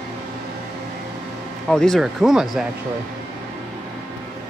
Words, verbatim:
Oh, these are Akumas, actually.